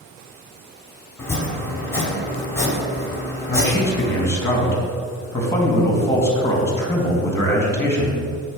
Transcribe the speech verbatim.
My sheets became startled. Her funny little false curls trembled with her agitation.